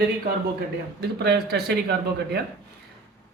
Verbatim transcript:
Territory Carabao கட்டியா, இது territory Carabao கட்டியா.